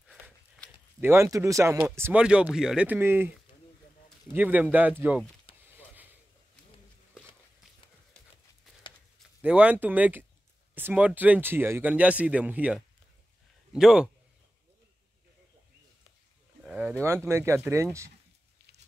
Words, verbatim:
They want to do some small job here. Let me give them that job. They want to make small trench here. You can just see them here. Joe. Uh, they want to make a trench